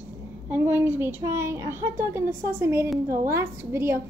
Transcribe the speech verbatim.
I'm going to be trying a hot dog and the sauce I made in the last video